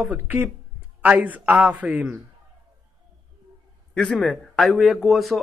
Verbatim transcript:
keep eyes off him. You see me? I will go so